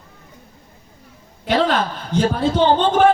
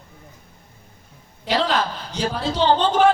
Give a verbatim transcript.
কেননা এ বাড়ি তো অমোঘ